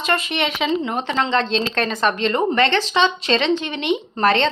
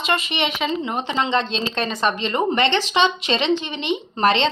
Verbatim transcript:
association నూతనంగా ఎన్నికైన సభ్యులు మెగాస్టార్ చిరంజీవిని మర్యాద